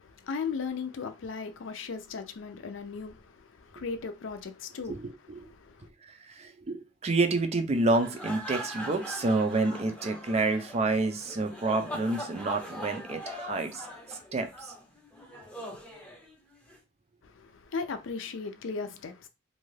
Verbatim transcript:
I am learning to apply cautious judgment in a new creative projects too. Creativity belongs in textbooks so when it uh, clarifies uh, problems, not when it hides steps. I appreciate clear steps.